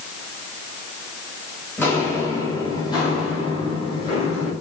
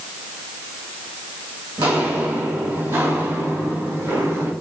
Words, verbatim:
(no speech)